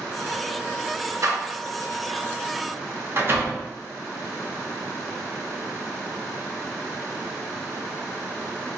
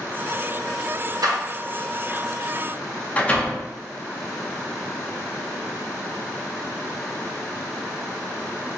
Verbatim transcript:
(no speech)